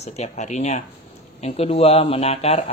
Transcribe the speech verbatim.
setiap harinya. Yang kedua, menakar